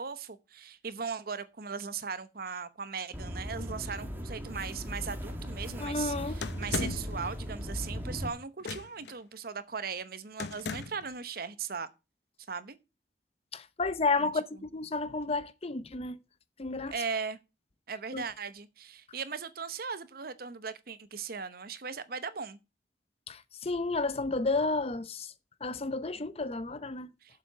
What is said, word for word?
fofo, e vão agora, como elas lançaram com a, com a Megan, né? Elas lançaram um conceito mais, mais adulto mesmo, mais, uhum. mais sensual, digamos assim. O pessoal não curtiu muito, o pessoal da Coreia mesmo, elas não entraram nos charts lá, sabe? Pois é, é uma então, coisa tipo... que funciona com Blackpink, né? Engraçado. É, é verdade. E, mas eu tô ansiosa pelo retorno do Blackpink esse ano, acho que vai, vai dar bom. Sim, elas estão todas... Elas são todas juntas agora, né?